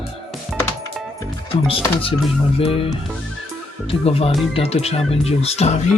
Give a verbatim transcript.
Tą stację byśmy wytygowali, datę trzeba będzie ustawić.